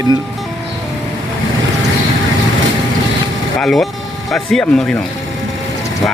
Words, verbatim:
ปลาลดปลาเสี่ยมเนาะพี่น้อง